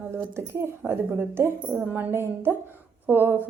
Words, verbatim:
ನಲವತ್ತಕ್ಕೆ ಅದು ಬಿಡುತ್ತೆ. ಮಂಡೆಯಿಂದ ಫೋ